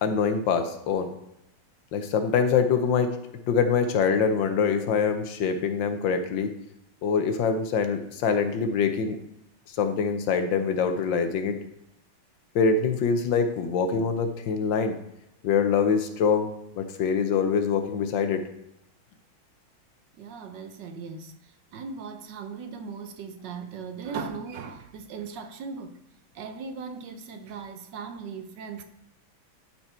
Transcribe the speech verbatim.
annoying pass on. Like sometimes I took my to get my child and wonder if I am shaping them correctly or if I'm sil- silently breaking something inside them without realizing it. Parenting feels like walking on a thin line where love is strong but fear is always walking beside it. Yeah, well said, yes. And what's hungry the most is that uh, there is no this instruction book. Everyone gives advice, family, friends,